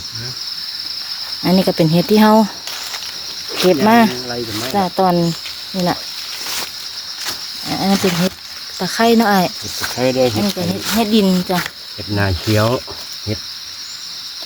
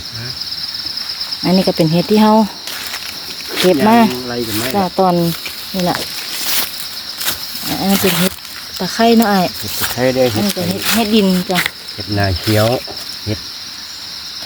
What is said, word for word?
อันนี้ก็เป็นเห็ดที่เราเก็บมาจากตอนนี่แหละอันนี้เป็นเห็ดตะไคร้เนาะไอ้ตะไคร้ได้เห็ดเห็ดดินจ้ะเห็ดนาเขียวเห็ด